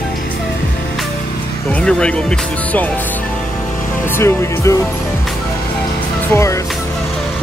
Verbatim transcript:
So I'm getting ready to go mix this sauce and see what we can do as far as